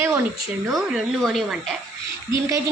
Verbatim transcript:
కొనిచ్చిండు, రెండు కొనివ్వంటే దీనికైతే